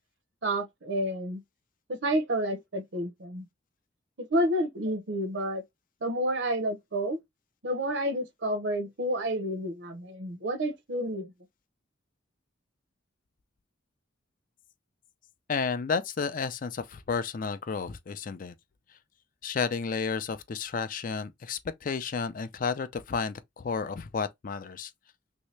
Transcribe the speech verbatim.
stuff in societal expectations. It wasn't easy, but the more I let go, the more I discovered who I really am and what I truly have. And that's the essence of personal growth, isn't it? Shedding layers of distraction, expectation, and clutter to find the core of what matters.